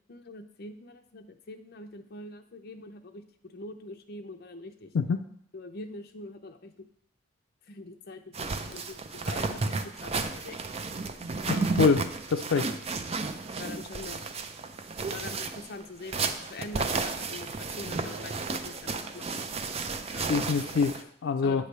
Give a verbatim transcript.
oder zehnten war das, nach der zehnten habe ich dann Vollgas gegeben und habe auch richtig gute Noten geschrieben und war dann richtig mhm. involviert in der Schule und habe dann auch echt für die Zeit mit cool, Respekt. War dann schon nett. Und war dann interessant zu sehen, was sich verändert hat. Definitiv. Also